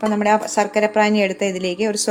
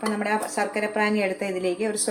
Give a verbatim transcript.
അപ്പോൾ നമ്മുടെ ആ ശർക്കര പ്രാണി എടുത്ത ഇതിലേക്ക് ഒരു